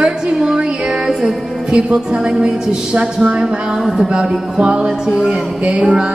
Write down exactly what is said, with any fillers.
thirty more years of people telling me to shut my mouth about equality and gay rights.